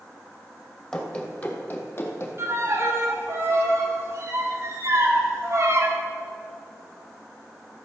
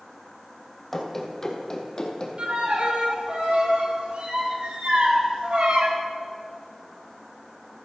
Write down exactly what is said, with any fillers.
(no speech)